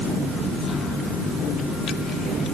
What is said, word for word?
(no speech)